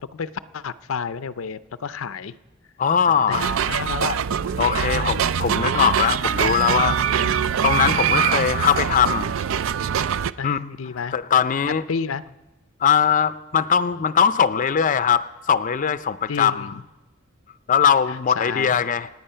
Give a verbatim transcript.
แล้วก็ไปฝากไฟล์ไว้ในเว็บแล้วก็ขายอ๋อโอเคผมผมนึกออกแล้วผมรู้แล้วว่าตรงนั้นผมก็เคยเข้าไปทำดีไหมแต่ตอนนี้แฮปปี้ไหมอ่ามันต้องมันต้องส่งเรื่อยๆครับส่งเรื่อยๆส่งประจำแล้วเราหมดไอเดียไง